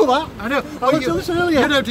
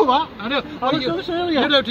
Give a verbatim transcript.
That? I know. I was going to say earlier.